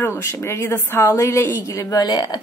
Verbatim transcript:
olur. Şimdi lider sağlığıyla ilgili böyle